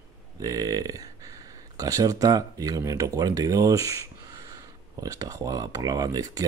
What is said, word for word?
de Caserta, y en el minuto cuarenta y dos, con esta jugada por la banda izquierda,